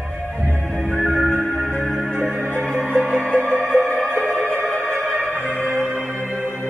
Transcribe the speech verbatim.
(no speech)